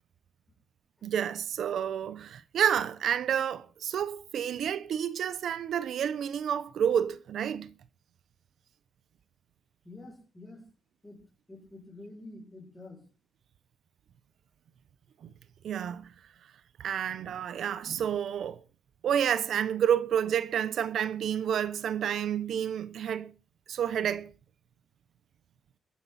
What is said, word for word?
Yes, so yeah, and uh, so failure teaches and the real meaning of growth, right? Yes, yes, it, it, it really, it does. Yeah, and uh, yeah, so oh yes, and group project and sometime teamwork, sometime team head so headache.